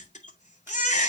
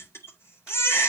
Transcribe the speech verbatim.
(no speech)